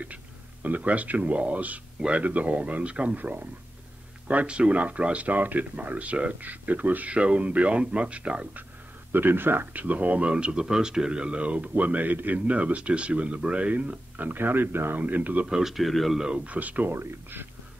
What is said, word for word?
And the question was, where did the hormones come from? Quite soon after I started my research, it was shown beyond much doubt that in fact the hormones of the posterior lobe were made in nervous tissue in the brain and carried down into the posterior lobe for storage.